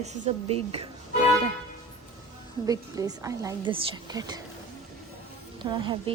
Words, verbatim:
This is a big, big place. I like this jacket. थोड़ा heavy